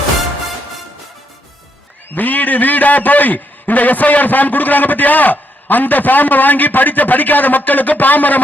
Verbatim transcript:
வீடு வீடா போய் இந்த எஸ்ஐஆர் ஃபார்ம் கொடுக்குறாங்க பத்தியா, அந்த ஃபார்ம் வாங்கி படித்த படிக்காத மக்களுக்கு பாமர